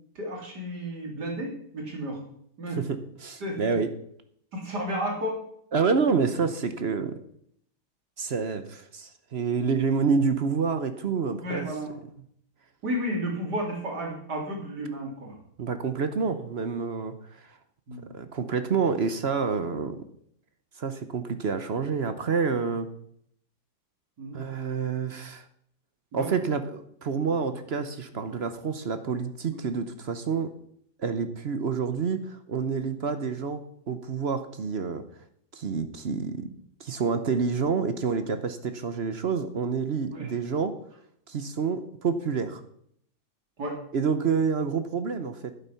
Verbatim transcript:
T'es archi blindé, mais tu meurs. Mais, c'est- Ben oui. ça te servira à quoi? Ah ouais, non, mais ça, c'est que c'est c'est l'hégémonie du pouvoir et tout. Ouais, Après, c'est voilà. Oui, oui, le pouvoir, des fois, av- aveugle l'humain, quoi. pas complètement, même euh, complètement. Et ça, euh, ça, c'est compliqué à changer. Après, euh, Mhm. euh, en fait, Donc, là, pour moi, en tout cas, si je parle de la France, la politique, de toute façon, elle est plus aujourd'hui. On n'élit pas des gens au pouvoir qui, euh, qui, qui, qui sont intelligents et qui ont les capacités de changer les choses. On élit des ouais, gens qui sont populaires. ouais. Et donc, euh, il y a un gros problème, en fait.